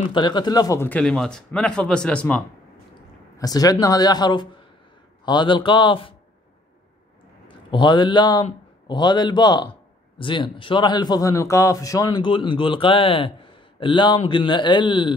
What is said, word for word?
طريقة اللفظ الكلمات، ما نحفظ بس الأسماء. هسه عندنا هذه أحرف، هذا القاف وهذا اللام وهذا الباء. زين شلون راح نلفظهن القاف؟ شلون نقول؟ نقول قا، اللام قلنا ال،